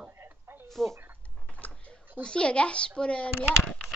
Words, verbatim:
But we'll see, I guess. But um, yeah.